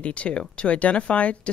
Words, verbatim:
eighty-two to identify,